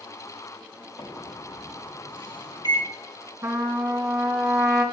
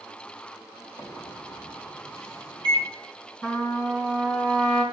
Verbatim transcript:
(no speech)